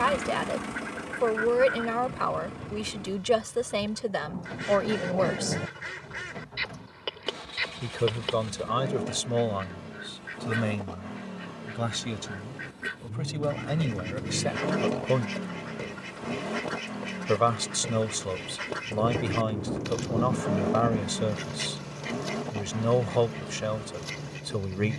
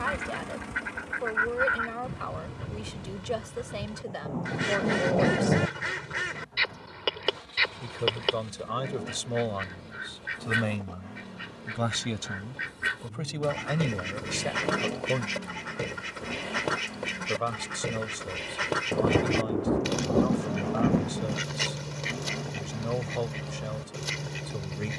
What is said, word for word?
Christ added, "For were it in our power, we should do just the same to them, or even worse." He could have gone to either of the small islands, to the mainland, the Glacier Tongue, or pretty well anywhere except Hut Point. The vast snow slopes lie behind the often barrier surface. There is no hope of shelter till we reach